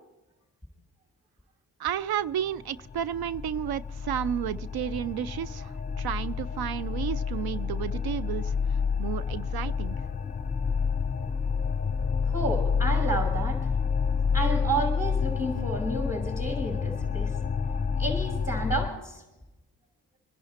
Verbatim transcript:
I have been experimenting with some vegetarian dishes, trying to find ways to make the vegetables more exciting. Oh, I love that. I am always looking for new vegetarian recipes. Any standouts?